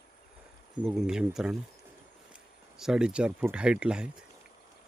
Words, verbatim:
बघून घ्या मित्रांनो, साडेचार फूट हाईटला आहेत.